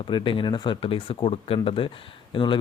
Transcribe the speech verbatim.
separate എങ്ങനെയാണ് fertilise കൊടുക്കേണ്ടത് എന്നുള്ള